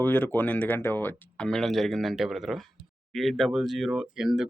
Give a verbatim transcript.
double zero cone ఎందుకంటే అమ్మేయడం జరిగిందంటే బ్రదరు ఎయిట్ డబల్ జీరో ఎందుకు